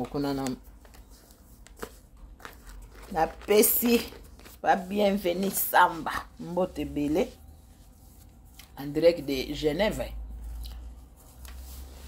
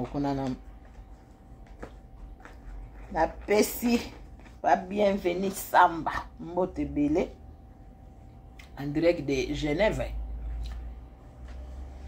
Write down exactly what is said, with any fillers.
La pesi pas bienvenue Samba Mbotebele en direct de Genève.